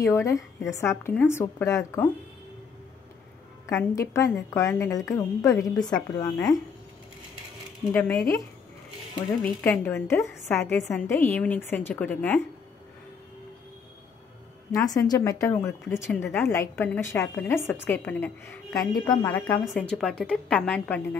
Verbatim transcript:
இதோட இதை சாப்பிட்டிங்கன்னா சூப்பராக இருக்கும். கண்டிப்பாக இந்த குழந்தைங்களுக்கு ரொம்ப விரும்பி சாப்பிடுவாங்க. இந்தமாரி ஒரு வீக்கெண்டு வந்து சாட்டர்டே சண்டே ஈவினிங் செஞ்சு கொடுங்க. நான் செஞ்ச மெத்தட் உங்களுக்கு பிடிச்சிருந்ததா லைக் பண்ணுங்கள், ஷேர் பண்ணுங்கள், சப்ஸ்கிரைப் பண்ணுங்கள். கண்டிப்பாக மறக்காமல் செஞ்சு பார்த்துட்டு கமெண்ட் பண்ணுங்கள்.